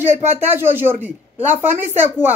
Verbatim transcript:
Je partage aujourd'hui. La famille, c'est quoi?